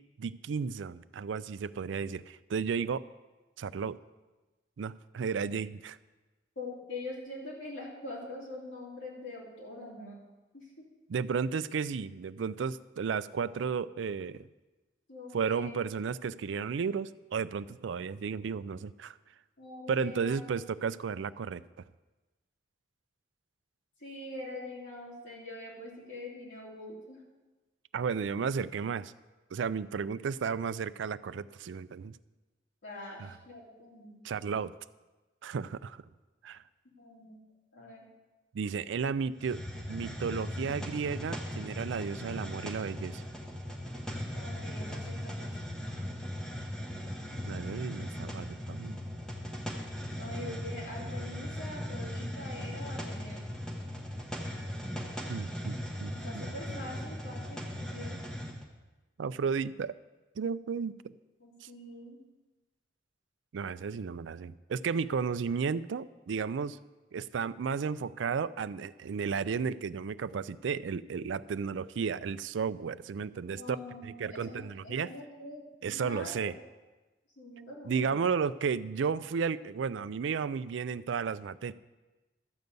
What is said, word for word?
Dickinson, algo así se podría decir. Entonces yo digo Charlotte, no, era Jane. Porque yo siento que las cuatro son nombres de autoras, ¿no? De pronto es que sí, de pronto es- las cuatro eh, Yo fueron que, personas que escribieron libros o de pronto todavía siguen vivos, no sé. como Pero que entonces pues toca escoger la correcta. sí, era Jane Austen, yo había puesto que Virginia Woolf. Ah, bueno, yo me acerqué más. O sea, mi pregunta estaba más cerca a la correcta, ¿sí me entiendes? Ah, claro que sí. Charlotte. No, a ver, Dice, en la mito- mitología griega, ¿quién era la diosa del amor y la belleza? ok, esa sí está fácil. Dale, ya está fácil, papi. No, yo dije Artemisa, Afrodita, Hera o Minerva. Está súper fácil, fácil, por Dios. Afrodita. Era Afrodita. Así. No, esa sí no me la sé. Es que mi conocimiento, digamos, está más enfocado en, en el área en el que yo me capacité, el, el- la tecnología, el software, ¿sí me entendés? Todo lo que tiene No, que ver con eso, eso tecnología, no tiene eso lo nada que ver. sé. Siento que no tiene Digámoslo, nada. lo que yo fui al, bueno, a mí me iba muy bien en todas las materias,